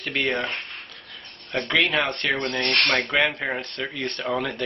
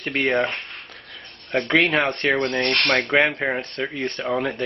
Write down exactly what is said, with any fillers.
To be a, a greenhouse here when they, my grandparents used to own it. They